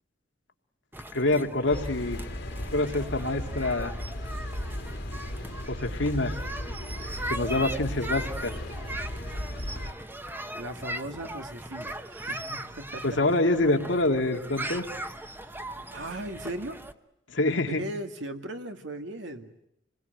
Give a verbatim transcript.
Quería recordar si fueras esta maestra Josefina que nos daba ciencias básicas. La famosa Josefina. Pues ahora ya es directora de plantel. Ah, ¿en serio? Sí. Bien, siempre le fue bien.